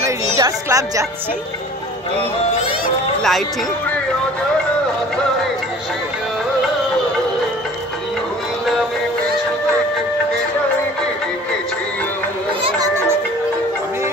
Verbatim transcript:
readers club যাচ্ছি lighting